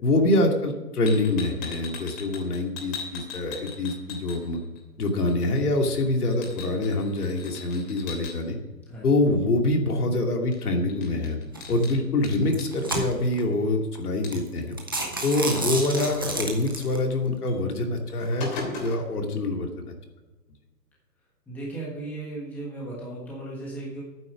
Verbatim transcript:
वो भी आजकल ट्रेंडिंग में है, जैसे वो नाइंटीज़ की तरह एटीज़ की जो म जो गाने हैं या उससे भी ज़्यादा पुराने हम जाएँगे सेवेंटीज़ वाले गाने, तो वो भी बहुत ज़्यादा अभी ट्रेंडिंग में है और बिल्कुल रिमिक्स करके अभी वो सुनाई देते हैं। तो वो वाला रिमिक्स वाला जो उनका वर्ज़न अच्छा है या ओरिजिनल वर्ज़न अच्छा है? देखिए, अभी ये जो मैं बताऊँ तो मतलब जैसे कि